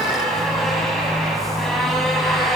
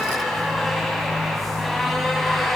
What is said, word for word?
(no speech)